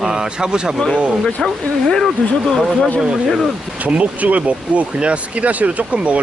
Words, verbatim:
아, 샤브샤브로? 이거 샤브, 이거 회로 드셔도 좋아하시는 분 회로. 전복죽을 먹고 그냥 스키다시로 조금 먹을